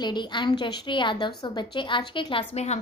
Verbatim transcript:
Lady I am Jayashree Yadav. सो बच्चे, आज के क्लास में हम